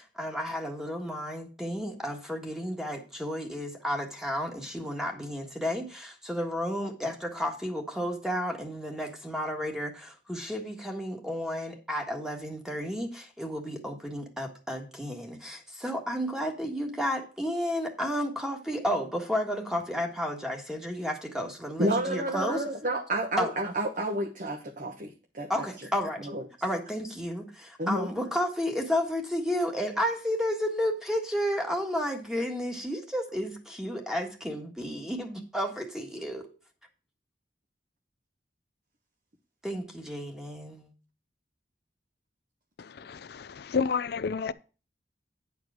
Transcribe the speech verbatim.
Um, I had a little mind thing of forgetting that Joy is out of town and she will not be in today. So the room after coffee will close down, and the next moderator, who should be coming on at eleven thirty, it will be opening up again. So I'm glad that you got in, um, coffee. Oh, before I go to coffee, I apologize. Sandra, you have to go. So let me let No, you do no, your no, no, close. no, no. no. I, I, Oh, I, I'll, I'll wait till after coffee. That, okay. that's just All right. no All worries. right. Thank you. Um, Mm-hmm. well, coffee is over to you. And I see there's a new picture. Oh my goodness. She's just as cute as can be. Over to you. Thank you, Jaden. Good morning, everyone.